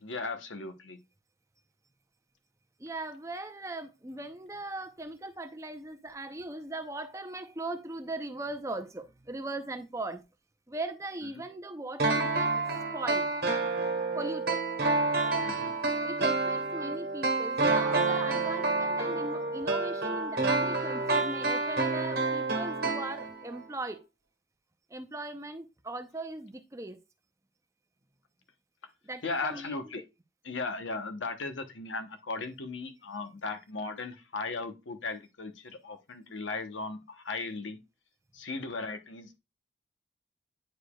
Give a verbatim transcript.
Yeah, absolutely. Yeah, where uh, when the chemical fertilizers are used, the water may flow through the rivers also, rivers and ponds, where the Hmm. even the water gets spoiled, polluted. Hmm. It affects many people. Now, the advancement and inno- innovation in the agriculture may affect the peoples who are employed. Employment also is decreased. That Yeah, is the main thing. absolutely. Yeah, yeah, that is the thing. And according to me, uh, that modern high output agriculture often relies on high yielding seed varieties